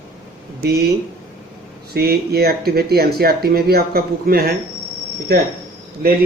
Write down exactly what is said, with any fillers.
B C, ये activity NCERT में भी आपका बुक में है, ठीक है, ले